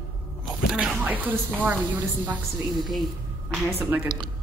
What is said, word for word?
I could have sworn when you were listening back to the E V P, I heard something like a